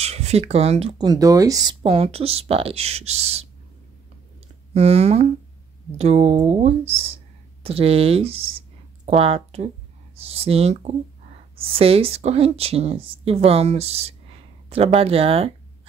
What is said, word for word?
ficando com dois pontos baixos. Uma, duas, três, quatro, cinco, seis correntinhas. E vamos trabalhar